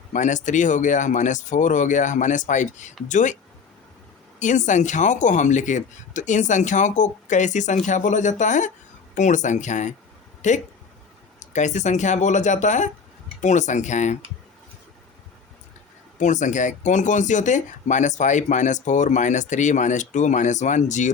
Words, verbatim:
Minus three हो गया, minus four हो गया, माइनस फाइव। जो इन संख्याओं को हम लिखें तो इन संख्याओं को कैसी संख्या बोला जाता है? पूर्ण संख्याएं। ठीक, कैसी संख्या बोला जाता है? पूर्ण संख्याएं। पूर्ण संख्याएं कौन कौन सी होती है? Minus five, minus four, minus three, minus two, minus one, zero.